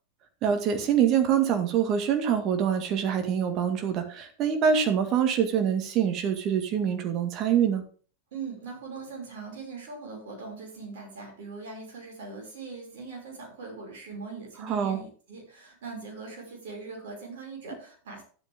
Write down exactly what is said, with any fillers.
了解，心理健康讲座和宣传活动啊，确实还挺有帮助的。那一般什么方式最能吸引社区的居民主动参与呢？嗯，那互动性强、贴近生活的活动最吸引大家，比如压力测试小游戏、经验分享会，或者是模拟的轻度年好，乙级。那结合社区节日和健康义诊，把